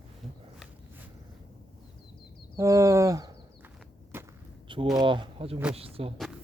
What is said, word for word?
아, 좋아. 아주 멋있어.